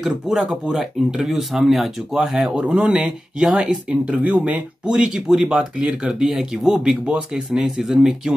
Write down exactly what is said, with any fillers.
पूरा का पूरा इंटरव्यू सामने आ चुका है और उन्होंने यहां इस इंटरव्यू में पूरी की पूरी बात क्लियर कर दी है कि वो बिग बॉस के इस नए सीजन में क्यों